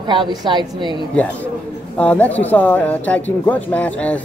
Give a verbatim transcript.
crowd besides me. Yes. Uh, next we saw a tag team grudge match as